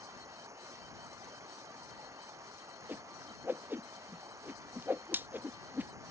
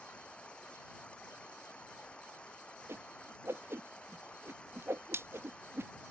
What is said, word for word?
(no speech)